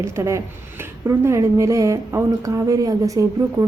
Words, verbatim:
ಹೇಳ್ತಾಳೆ. ವೃಂದ ಹೇಳಿದ್ಮೇಲೆ ಅವನು ಕಾವೇರಿ ಅಗಸೆ ಇಬ್ಬರು ಕೂಡ